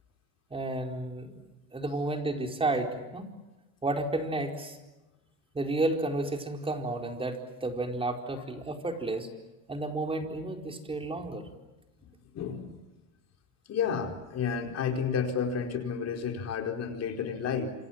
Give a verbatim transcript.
And at the moment they decide, you know, what happened next, the real conversation come out, and that the when laughter feel effortless, and the moment you know they stay longer. Yeah, and I think that's why friendship memories hit harder than later in life.